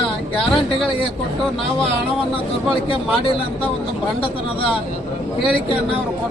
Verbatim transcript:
ಗ್ಯಾರಂಟಿಗಳಿಗೆ ಕೊಟ್ಟು ನಾವು ಹಣವನ್ನು ದುರ್ಬಳಕೆ ಮಾಡಿಲ್ಲ ಅಂತ ಒಂದು ಬಂಡತನದ ಹೇಳಿಕೆಯನ್ನು ಅವರು